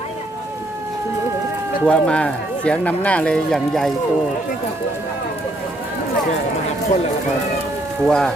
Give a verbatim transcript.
ทัวร์มาเสียงนำหน้าเลยอย่างใหญ่โตเชื่อมาหาคนเลยครับทัวร์